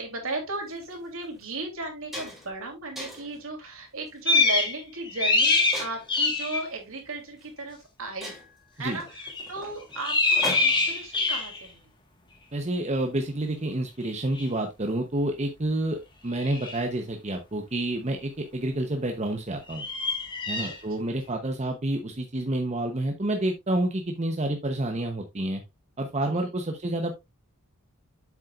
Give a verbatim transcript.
सही बताया। तो जैसे मुझे ये जानने का बड़ा मन है कि ये जो एक जो लर्निंग की जर्नी आपकी जो एग्रीकल्चर की तरफ आई, है जी। ना? तो आपको इंस्पिरेशन कहाँ से मिली? वैसे अ, बेसिकली देखिए इंस्पिरेशन की बात करूँ तो एक मैंने बताया जैसा कि आपको कि मैं एक एग्रीकल्चर बैकग्राउंड से आता हूँ, है ना? तो मेरे फादर साहब भी उसी चीज़ में इन्वॉल्व हैं, तो मैं देखता हूँ कि कितनी सारी परेशानियाँ होती हैं और फार्मर को सबसे ज़्यादा